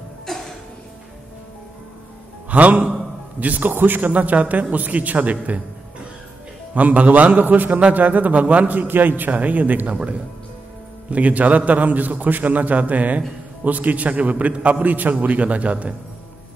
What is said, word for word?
हम जिसको खुश करना चाहते हैं उसकी इच्छा देखते हैं। हम भगवान को खुश करना चाहते हैं तो भगवान की क्या इच्छा है ये देखना पड़ेगा। लेकिन ज्यादातर हम जिसको खुश करना चाहते हैं उसकी इच्छा के विपरीत अपनी इच्छा को पूरी करना चाहते हैं।